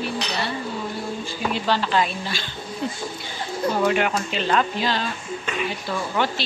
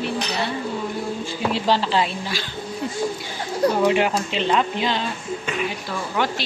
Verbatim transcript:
Yung iba nakain na. Order akong tilapia. Ito, roti.